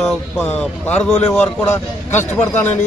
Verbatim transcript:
పారదోలే వారు కూడా కష్టపడతానని